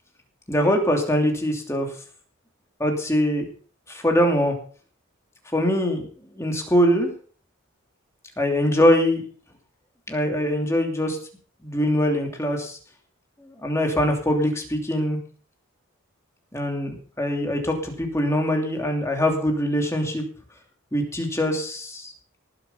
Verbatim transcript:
The whole personality stuff, I would say, furthermore, for me in school, I enjoy I, I enjoy just doing well in class. I'm not a fan of public speaking, and I, I talk to people normally, and I have good relationship with teachers.